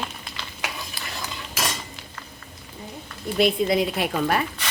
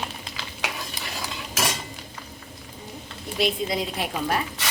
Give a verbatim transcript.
ಈ ಬೇಯಿಸಿದಲ್ಲಿ ಇದಕ್ಕೆ ಹಾಕೊಂಬ